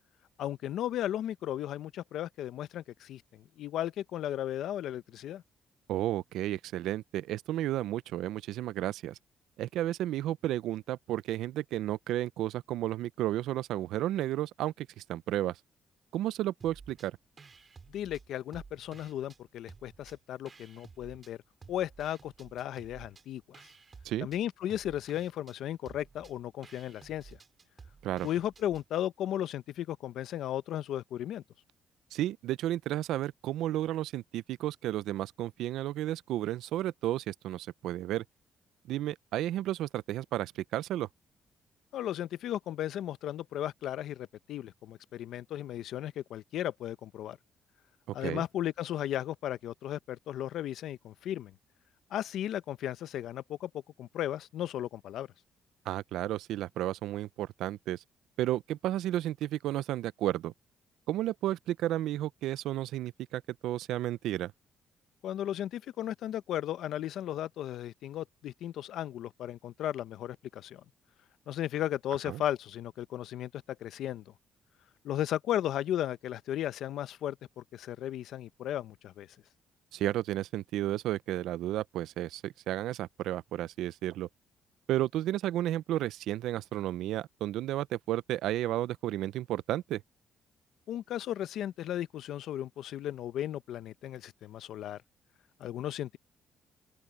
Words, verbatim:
Aunque no vea los microbios, hay muchas pruebas que demuestran que existen, igual que con la gravedad o la electricidad. Oh, ok, excelente. Esto me ayuda mucho, ¿eh? Muchísimas gracias. Es que a veces mi hijo pregunta por qué hay gente que no cree en cosas como los microbios o los agujeros negros, aunque existan pruebas. ¿Cómo se lo puedo explicar? Dile que algunas personas dudan porque les cuesta aceptar lo que no pueden ver o están acostumbradas a ideas antiguas. Sí, También influye si reciben información incorrecta o no confían en la ciencia. claro. ¿Tu hijo ha preguntado cómo los científicos convencen a otros en sus descubrimientos? Sí, de hecho le interesa saber cómo logran los científicos que los demás confíen en lo que descubren, sobre todo si esto no se puede ver. Dime, ¿hay ejemplos o estrategias para explicárselo? No, los científicos convencen mostrando pruebas claras y repetibles, como experimentos y mediciones que cualquiera puede comprobar. Ok. Además, publican sus hallazgos para que otros expertos los revisen y confirmen. Así, la confianza se gana poco a poco con pruebas, no solo con palabras. Ah, claro, sí, las pruebas son muy importantes. Pero, ¿qué pasa si los científicos no están de acuerdo? ¿Cómo le puedo explicar a mi hijo que eso no significa que todo sea mentira? Cuando los científicos no están de acuerdo, analizan los datos desde distingo- distintos ángulos para encontrar la mejor explicación. No significa que todo sea Ajá. falso, sino que el conocimiento está creciendo. Los desacuerdos ayudan a que las teorías sean más fuertes porque se revisan y prueban muchas veces. Cierto, tiene sentido eso de que de la duda pues se, se- se hagan esas pruebas, por así decirlo. Pero ¿tú tienes algún ejemplo reciente en astronomía donde un debate fuerte haya llevado a un descubrimiento importante? Un caso reciente es la discusión sobre un posible noveno planeta en el sistema solar. Algunos científicos